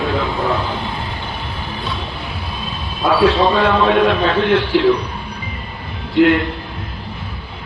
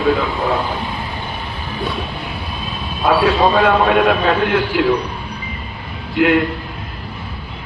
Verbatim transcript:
আজকে সকালে আমার কাছে একটা মেসেজ এসেছিল যে